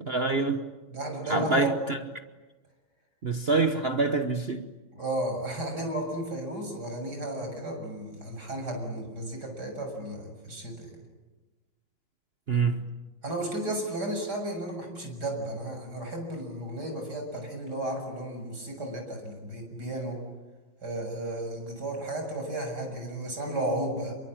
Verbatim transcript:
ايوه. احنا دايما حبيتك بالصيف حبيتك بالشتاء. اه احنا رابطين فيروز واغانيها كده بالالحانها بالمزيكا بتاعتها في ال- في الشتاء يعني. امم. انا مشكلتي اصلا في الاغاني الشعبي ان انا ما بحبش الدب. انا انا بحب الاغنيه يبقى فيها التلحين اللي هو عارف اللي هو الموسيقى اللي هي بتاعت البي- البيانو، آه، آه، الجيتار، حاجات تبقى فيها هاديه كده، يا سلام لو عود بقى.